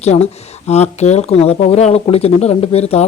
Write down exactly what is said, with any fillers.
ാണ് ആ കേൾക്കുന്നത്. അപ്പോൾ ഒരാൾ കുളിക്കുന്നുണ്ട്, രണ്ട് പേര് താഴെ